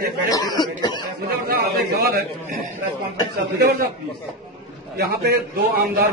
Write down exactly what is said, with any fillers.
सवाल है यहाँ पे दो आमदार